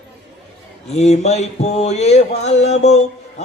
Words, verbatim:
ఏమైపోయే వాళ్ళమో